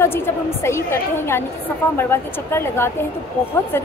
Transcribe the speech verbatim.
जी जब हम सही करते हैं यानी कि सफ़ा मरवा के चक्कर लगाते हैं तो बहुत